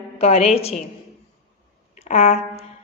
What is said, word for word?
કરે છે. આ